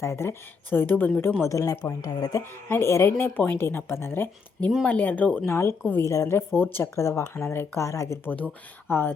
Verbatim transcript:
ಆಗ್ತಾ ಇದ್ದಾರೆ. ಸೊ ಇದು ಬಂದುಬಿಟ್ಟು ಮೊದಲನೇ ಪಾಯಿಂಟ್ ಆಗಿರುತ್ತೆ. ಆ್ಯಂಡ್ ಎರಡನೇ ಪಾಯಿಂಟ್ ಏನಪ್ಪ ಅಂತಂದರೆ, ನಿಮ್ಮಲ್ಲಿ ಯಾರಾದರೂ ನಾಲ್ಕು ವೀಲರ್ ಅಂದರೆ ಫೋರ್ ಚಕ್ರದ ವಾಹನ ಅಂದರೆ ಕಾರ್ ಆಗಿರ್ಬೋದು,